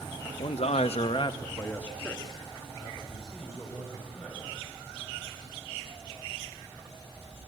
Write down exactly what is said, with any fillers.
One's eyes are wrapped by a fish.